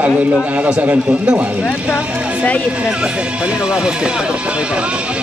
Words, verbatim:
Quello che la cosa che racconta, guarda. Sei e trentatré.